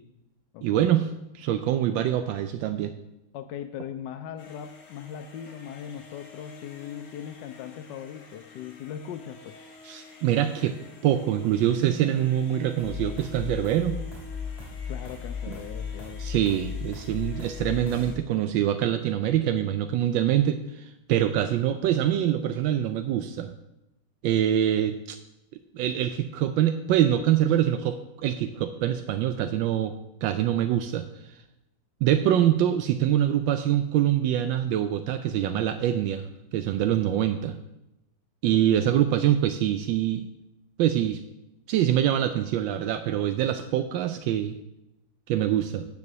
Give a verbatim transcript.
Y Ok, bueno, soy como muy variado para eso también. ok, pero y más al rap, más latino, más de nosotros, si tienes cantantes favoritos, si si lo escuchas, pues. Mira que poco, inclusive ustedes tienen uno muy reconocido que es Cancerbero. Claro, Canserbero, claro. Sí, es, un- es tremendamente conocido acá en Latinoamérica, me imagino que mundialmente, pero casi no, pues a mí en lo personal no me gusta. Eh, el, el hip hop, en- pues no Cancerbero, sino co- el hip hop en español casi no, casi no me gusta. De pronto, sí tengo una agrupación colombiana de Bogotá que se llama La Etnia, que son de los noventa. Y esa agrupación, pues sí, sí, pues sí, sí, sí me llama la atención, la verdad, pero es de las pocas que, que me gustan.